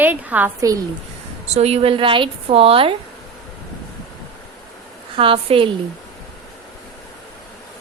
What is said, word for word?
half-yearly. So you will write for half-yearly.